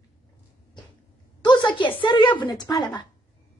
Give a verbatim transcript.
Tout ce qui est sérieux, vous n'êtes pas là-bas.